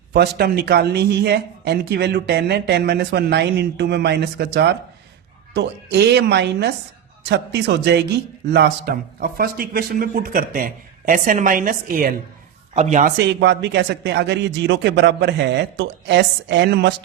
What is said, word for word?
First term निकालनी ही है, n की वैल्यू टेन है, ten minus one nine, into में माइनस का चार, तो a माइनस छत्तीस हो जाएगी लास्ट टर्म। अब फर्स्ट इक्वेशन में पुट करते हैं S N minus A L. अब यहां से एक बात भी कह सकते हैं, अगर ये जीरो के बराबर है तो एस एन मस्ट